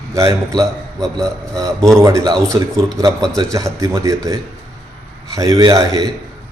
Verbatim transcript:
गायमुखला आपला बोरवाडीला अवसरी खुर्द ग्रामपंचायतच्या हद्दीमध्ये येतं आहे. हायवे आहे.